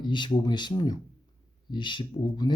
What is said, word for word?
이십오 분에 십육, 이십오 분에